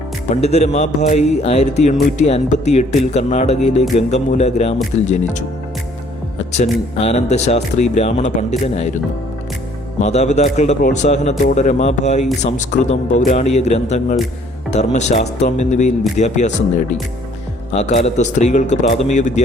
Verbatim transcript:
പണ്ഡിത രമാഭായി ആയിരത്തി എണ്ണൂറ്റി അൻപത്തി എട്ടിൽ കർണാടകയിലെ ഗംഗമൂല ഗ്രാമത്തിൽ ജനിച്ചു. അച്ഛൻ ആനന്ദശാസ്ത്രി ബ്രാഹ്മണ പണ്ഡിതനായിരുന്നു. മാതാപിതാക്കളുടെ പ്രോത്സാഹനത്തോടെ രമാഭായി സംസ്കൃതം, പൗരാണിക ഗ്രന്ഥങ്ങൾ, ധർമ്മശാസ്ത്രം എന്നിവയിൽ വിദ്യാഭ്യാസം നേടി. ആ കാലത്ത് സ്ത്രീകൾക്ക് പ്രാഥമിക വിദ്യാഭ്യാസം